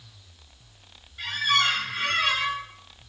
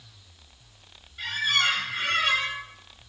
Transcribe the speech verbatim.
(no speech)